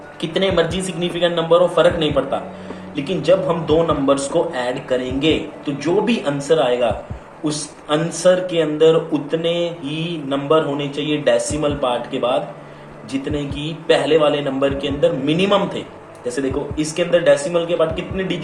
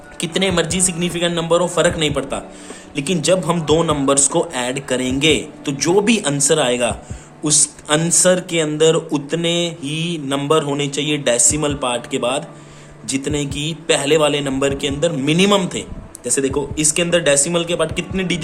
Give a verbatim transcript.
कितने मर्जी significant number हो फर्क नहीं पड़ता, लेकिन जब हम दो नंबर्स को ऐड करेंगे तो जो भी आंसर आएगा उस आंसर के अंदर उतने ही नंबर होने चाहिए डेसिमल पार्ट के बाद जितने की पहले वाले नंबर के अंदर मिनिमम थे। जैसे देखो इसके अंदर डेसिमल के बाद कितने डिजिट